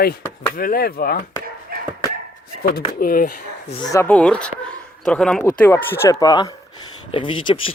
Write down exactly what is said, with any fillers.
wylewa spod, yy, zza burt. Trochę nam utyła przyczepa. Jak widzicie,